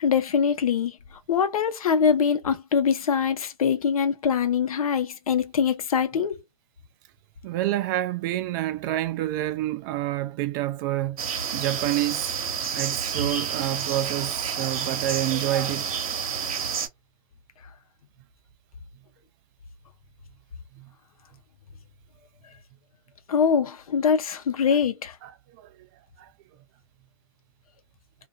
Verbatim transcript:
Definitely. What else have you been up to besides baking and planning hikes? Anything exciting? Well, I have been uh, trying to learn a bit of uh, Japanese. It's slow uh, process, uh, but I enjoyed it. Oh, that's great.